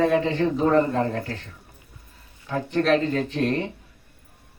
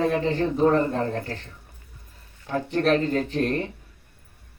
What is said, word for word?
కట్టేసి దూడలు కాడ కట్టేసారు. పచ్చి గడ్డి తెచ్చి